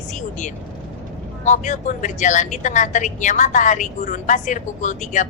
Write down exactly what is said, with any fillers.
Si Udin. Mobil pun berjalan di tengah teriknya matahari gurun pasir pukul tiga